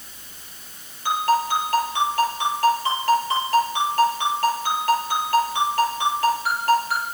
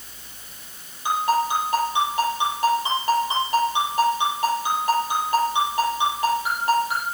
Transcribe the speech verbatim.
(no speech)